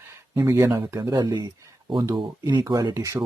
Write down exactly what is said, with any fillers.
ನಿಮಗೆ ಏನಾಗುತ್ತೆ ಅಂದ್ರೆ ಅಲ್ಲಿ ಒಂದು ಇನ್ಇಕ್ವಾಲಿಟಿ ಶುರು